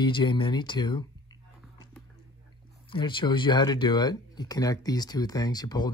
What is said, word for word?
D J Mini two. And it shows you how to do it. You connect these two things. You pull